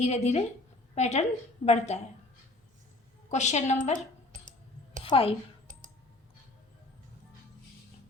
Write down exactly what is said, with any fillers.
धीरे धीरे पैटर्न बढ़ता है। Question number five,